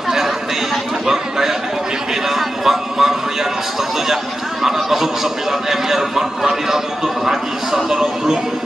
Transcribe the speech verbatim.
R T Bang Dayani pimpinan Bang Marian tentunya anak nol sembilan M R Manwari untuk Haji Satono Group